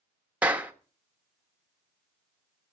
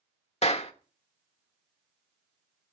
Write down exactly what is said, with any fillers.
(no speech)